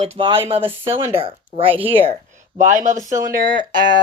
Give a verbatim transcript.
With volume of a cylinder right here. Volume of a cylinder, uh,